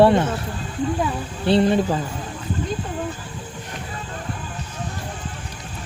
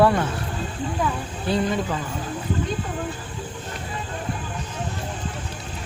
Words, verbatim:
போங்க, நீங்கள் முன்னாடி போங்க.